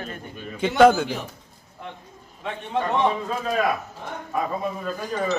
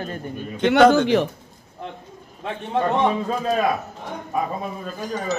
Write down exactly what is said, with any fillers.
कितना दोगे?